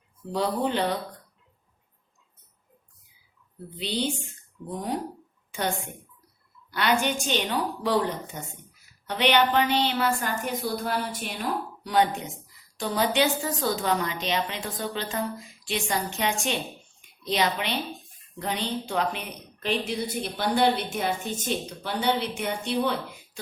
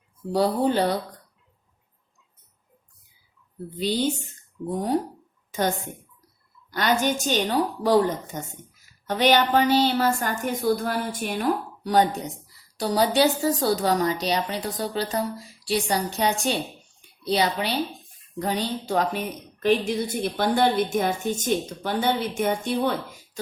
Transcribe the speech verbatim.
બહુલક વીસ ગુણ થશે. આ જે છે એનો બહુલક થશે. હવે આપણને એમાં સાથે શોધવાનું છે એનો મધ્યસ્થ. તો મધ્યસ્થ શોધવા માટે આપણે તો સૌપ્રથમ જે સંખ્યા છે એ આપણે ગણી તો આપણે કહી દીધું છે કે પંદર વિદ્યાર્થી છે. તો પંદર વિદ્યાર્થી હોય તો